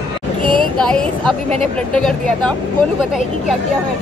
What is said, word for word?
Guys अभी मैंने bladder कर दिया था, बोलू बताएगी क्या किया मैंने।